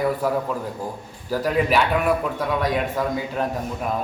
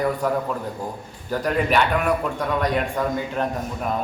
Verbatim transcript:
ಏಳು ಸಾವಿರ ಕೊಡಬೇಕು, ಜೊತೆಲಿ ಲ್ಯಾಟ್ರನ್ನ ಕೊಡ್ತಾರಲ್ಲ ಎರಡು ಸಾವಿರ ಮೀಟ್ರ್ ಅಂತ ಅಂದ್ಬಿಟ್ಟು